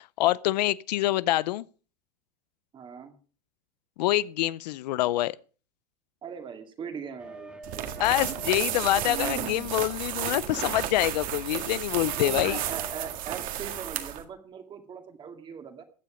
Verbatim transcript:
और तुम्हें एक चीज और बता दूं, हाँ। वो एक गेम से जुड़ा हुआ है। अरे भाई स्क्विड गेम है भाई। बस यही तो बात है, अगर मैं गेम बोल दी दूं ना तो समझ जाएगा कोई भी, इसलिए नहीं बोलते भाई। ऐसे ही समझ गया था, बस मेरे को थोड़ा सा डाउट ये हो रहा था